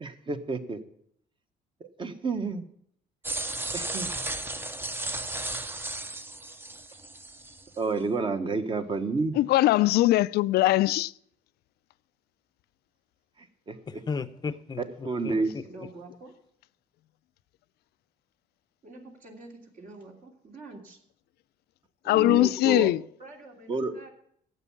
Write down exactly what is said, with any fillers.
Oh, ilikuwa nahangaika hapa nini? Niko na mzuga tu Blanche. Punde kidogo hapo. Mimi napokuchangia kitu kidogo hapo. Blanche. Au Lucy. Bora